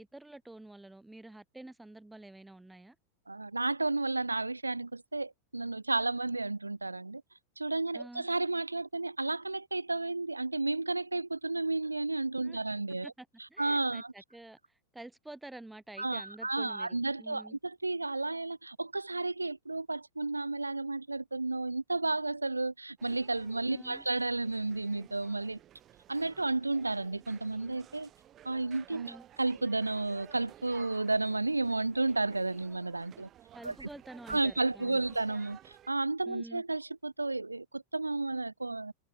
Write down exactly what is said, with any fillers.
ఇతరుల టోన్ వల్లనో మీరు హర్ట్ అయిన సందర్భాలేవైనా ఉన్నాయా? ఆ! నా టోన్ వల్ల నా విషయానికొస్తే నన్ను చాలామంది అంటుంటారండి. చూడంగానే ఆ! ఒక్కసారి మాట్లాడితేనే అలా కనెక్ట్ అయితావేంది? అంటే మేము కనెక్ట్ అయిపోతున్నామేంది అని ఆ! అంటుంటారండి. ఆ! అది చక్కగా కలిసిపోతారనమాట ఆ! అయితే ఆ! అందరితోను మీరు. అందరితో హ్మ్. అంత ఫ్రీగా అలా ఎలా ఒక్కసారికే ఎప్పుడో పరిచయమున్న ఆమెలాగా మాట్లాడుతున్నావు. ఇంత బాగా అసలు మళ్ళీ కల్ మళ్ళీ ఆ! మాట్లాడాలని ఉంది మీతో మళ్ళీ అన్నట్టు అంటుంటారండి. కొంతమందయితే ఆహ్, ఇంత హ్మ్. కలుపుదనం కలుపుదనం అని ఏమో అంటుంటారు కదండీ మన దాంట్లో. కలుపుగోలుతనం ఆ! అంటారు. అవును. కలుపుగోలుతనము. ఆ! అంత హ్మ్. మంచిగా కలిసిపోతావు ఎ ఎ కొత్త మామల కొ